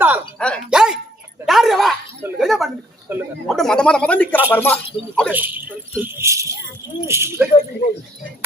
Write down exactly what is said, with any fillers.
தாளம். ஏய் யாரு வா என்ன பண்ணு சொல்லுங்க. அப்படியே மத மத மதம் நிக்கிறா பாருமா. அப்படியே